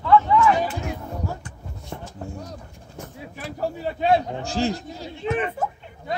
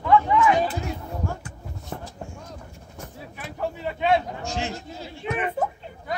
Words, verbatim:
Schieß!